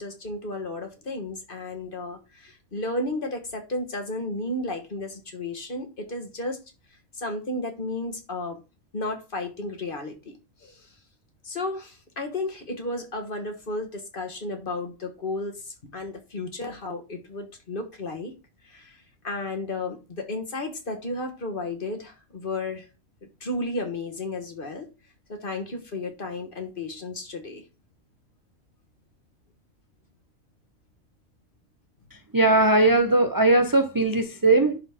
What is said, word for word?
adjusting to a lot of things, and uh, learning that acceptance doesn't mean liking the situation. It is just something that means uh, not fighting reality. So I think it was a wonderful discussion about the goals and the future, how it would look like. And um, the insights that you have provided were truly amazing as well. So thank you for your time and patience today. Yeah, I also I also feel the same.